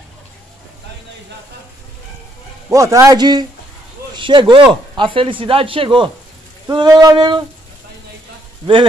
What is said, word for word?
Boa tarde. Chegou. A felicidade chegou. Tudo bem, meu amigo? Beleza.